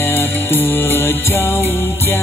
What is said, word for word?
Tựa trong cha